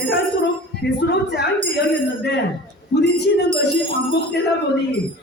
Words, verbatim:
갈수록 갈수록 짧게 여겼는데 부딪히는 것이 반복되다 보니